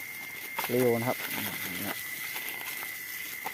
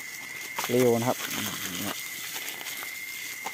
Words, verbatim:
เร็วนะครับ